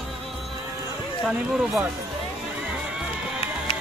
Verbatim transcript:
Sani Buru Park.